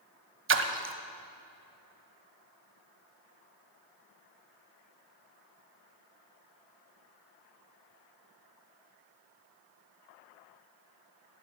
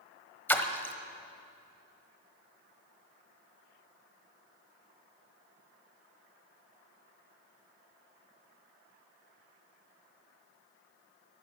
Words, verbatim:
(no speech)